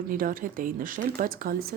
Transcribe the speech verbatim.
Իր հետ էի նշել, բայց գալիս